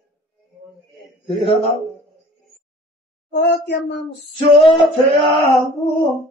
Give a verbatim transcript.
오케이, 엄마. 저 태양고